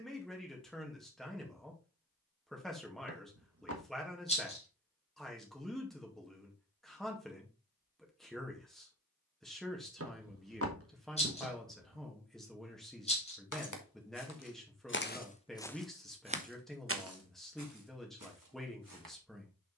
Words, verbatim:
Made ready to turn this dynamo, Professor Myers lay flat on his back, eyes glued to the balloon, confident but curious. The surest time of year to find the pilots at home is the winter season, for then, with navigation frozen up, they have weeks to spend drifting along in the sleepy village life, waiting for the spring.